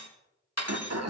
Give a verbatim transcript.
(no speech)